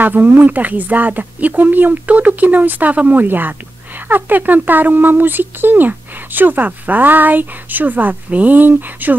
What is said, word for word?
davam muita risada e comiam tudo que não estava molhado. Até cantaram uma musiquinha. Chuva vai, chuva vem, chuva